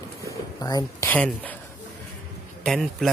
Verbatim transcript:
nine, ten. ten plus